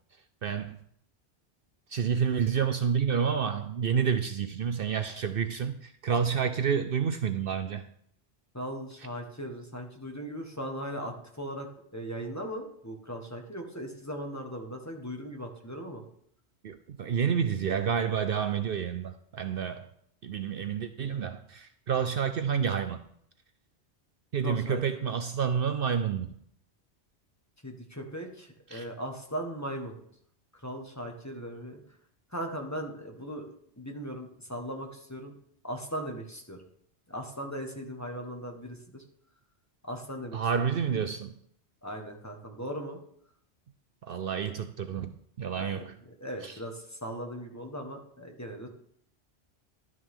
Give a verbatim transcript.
Ben çizgi film izliyor musun bilmiyorum ama yeni de bir çizgi film. Sen yaşça büyüksün. Kral Şakir'i duymuş muydun daha önce? Kral Şakir sanki duyduğum gibi şu an hala aktif olarak e, yayında mı bu Kral Şakir yoksa eski zamanlarda mı? Ben sanki duyduğum gibi hatırlıyorum ama. Yeni bir dizi ya. Galiba devam ediyor yayında. Ben de benim emin değilim de. Kral Şakir hangi hayvan? Kedi Kral mi, Şakir. köpek mi, aslan mı, maymun mu? Kedi, köpek, e, aslan, maymun. Kral Şakir de mi? Kankam ben e, bunu bilmiyorum, sallamak istiyorum. Aslan demek istiyorum. Aslan da en sevdiğim hayvanlardan birisidir. Aslan demek istiyorum. Harbi mi diyorsun? Aynen kankam. Doğru mu? Vallahi iyi tutturdun. Yalan yok. Aynen. Evet, biraz salladığım gibi oldu ama e, gene de